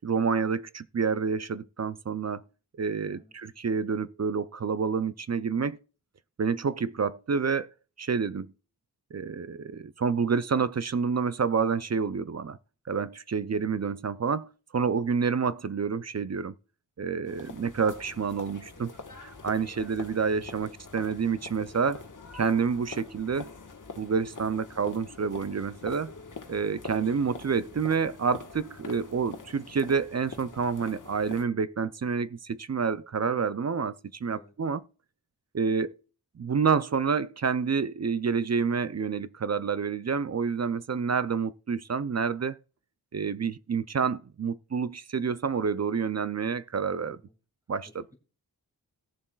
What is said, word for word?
Romanya'da küçük bir yerde yaşadıktan sonra, eee, Türkiye'ye dönüp böyle o kalabalığın içine girmek beni çok yıprattı ve şey dedim, eee, sonra Bulgaristan'a taşındığımda mesela bazen şey oluyordu bana, ya ben Türkiye'ye geri mi dönsem falan. Sonra o günlerimi hatırlıyorum, şey diyorum, eee, ne kadar pişman olmuştum. Aynı şeyleri bir daha yaşamak istemediğim için mesela kendimi bu şekilde Bulgaristan'da kaldığım süre boyunca mesela, eee, kendimi motive ettim ve artık, eee, o Türkiye'de en son tamam, hani, ailemin beklentisine yönelik bir seçim ver karar verdim ama seçim Evet. yaptım ama, eee, bundan sonra kendi, eee, geleceğime yönelik kararlar vereceğim. O yüzden mesela nerede mutluysam, nerede, eee, bir imkân, mutluluk hissediyorsam oraya doğru yönlenmeye karar verdim, başladım.